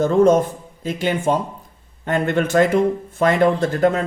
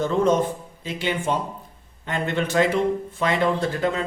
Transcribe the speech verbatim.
the rule of Euclidean form, and we will try to find out the determinant